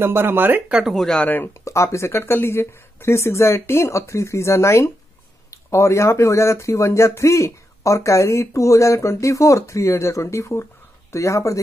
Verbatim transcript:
Number हमारे cut हो जा रहे हैं, तो आप इसे कट कर लीजिए। थ्री सिक्स जा एटीन और थ्री थ्री जा नाइन, और यहाँ पे हो जाएगा थ्री वन जा थ्री और कैरी टू हो जाएगा ट्वेंटी फोर, थ्री एट जा ट्वेंटी फोर। तो यहाँ पर